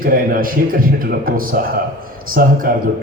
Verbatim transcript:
ಶ್ರೀಕೃಷ್ಣರ ಪ್ರೋತ್ಸಾಹ ಸಹಕಾರದ